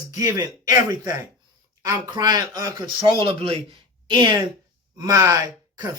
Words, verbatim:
giving everything. I'm crying uncontrollably in my confession.